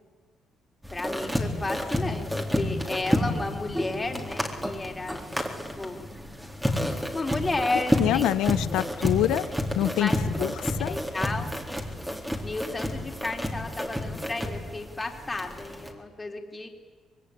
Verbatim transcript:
Para mim foi fascinante ver ela, uma mulher, né, que era tipo, uma mulher. Pequena, né, né, uma estatura, não tem força. E tal, e o tanto de carne que ela estava dando para ele, eu fiquei passada. E é uma coisa que